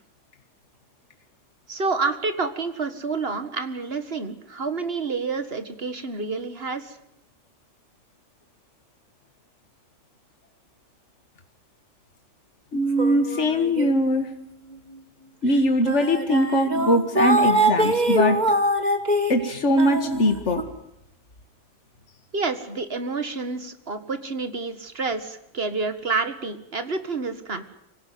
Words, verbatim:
So, after talking for so long, I'm realizing how many layers education really has. Hmm, same here. We usually But think I of don't books and wanna exams, be, but wanna be it's so much deeper. alone. Yes, the emotions, opportunities, stress, career clarity, everything is gone.